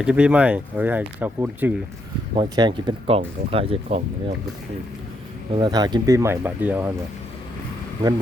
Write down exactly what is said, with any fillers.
กินปีใหม่เอาให้ชาวพูดชื่อหอยแครงกินเป็นกล่องเขาขายเจ็ดกล่องนี่เอาไปซื้อเวลาทากินปีใหม่บาทเดียวครับ